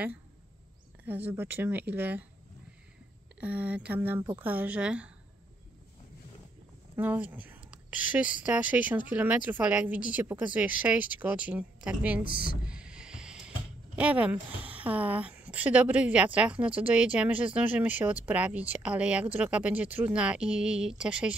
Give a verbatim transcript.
Zobaczymy, ile tam nam pokaże. No, trzysta sześćdziesiąt kilometrów, ale jak widzicie, pokazuje sześć godzin. Tak więc nie wiem, przy dobrych wiatrach, no to dojedziemy, że zdążymy się odprawić, ale jak droga będzie trudna i te sześć